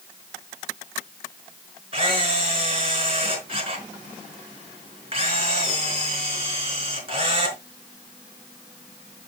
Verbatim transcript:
(no speech)